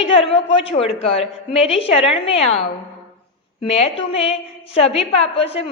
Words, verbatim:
धर्मों को छोड़कर मेरी शरण में आओ। मैं तुम्हें सभी पापों से